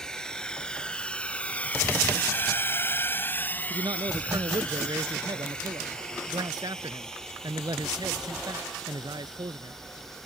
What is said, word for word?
Did you not know that Colonel Woodville raised his head on the pillow, glanced after him, and then let his head sink back and his eyes close again?